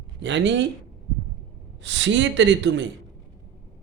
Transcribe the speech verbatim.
यानी शीत ऋतु में